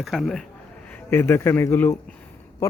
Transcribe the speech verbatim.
এখানে এ দেখেন এগুলো